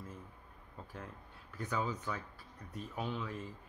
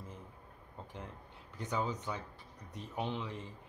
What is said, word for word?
me, okay? Because I was like the only